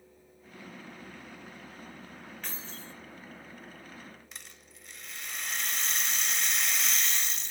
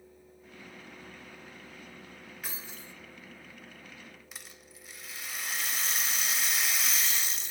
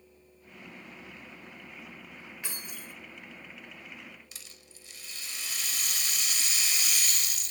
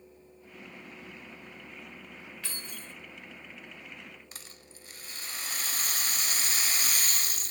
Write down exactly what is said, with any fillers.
(no speech)